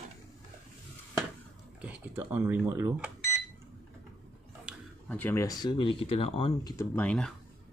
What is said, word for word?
Okay, kita on remote dulu. Macam biasa bila kita dah on, kita bind lah.